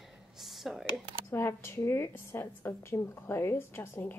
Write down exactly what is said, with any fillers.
So, so I have two sets of gym clothes just in